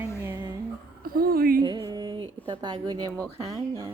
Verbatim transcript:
Uy, itatago niya mukha niya.